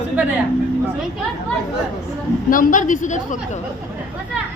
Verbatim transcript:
Number दिसू देत फक्त.